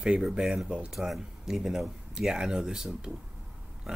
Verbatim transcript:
favorite band of all time, even though, yeah, I know they're simple.